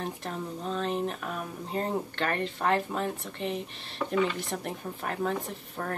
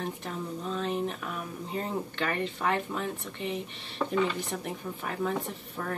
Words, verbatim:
down the line. Um, I'm hearing guided five months, okay? There may be something from five months if for